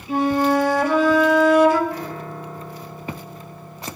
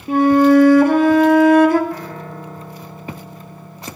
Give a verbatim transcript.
(no speech)